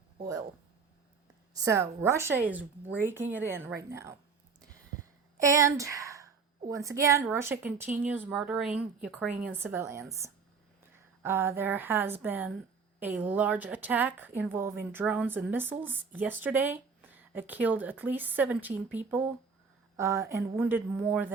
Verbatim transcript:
oil. So Russia is raking it in right now. And once again, Russia continues murdering Ukrainian civilians. Uh, there has been a large attack involving drones and missiles yesterday. It killed at least seventeen people uh, and wounded more than